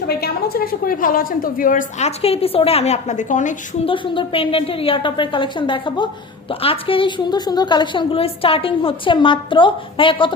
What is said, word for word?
সবাই কেমন আছেন? আশা করি ভালো আছেন। তো ভিউয়ার্স, আজকের এপিসোডে আমি আপনাদেরকে অনেক সুন্দর সুন্দর পেন্ডেন্টের ইয়ার টপের কালেকশন দেখাবো। তো আজকের এই সুন্দর সুন্দর কালেকশনগুলোর স্টার্টিং হচ্ছে মাত্র, ভাইয়া কত